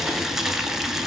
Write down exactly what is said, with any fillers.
(no speech)